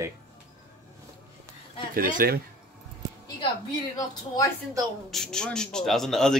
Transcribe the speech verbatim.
Hey. Could you see me? He got beaten up twice in the run boat. That was in the other